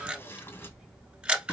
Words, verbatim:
(no speech)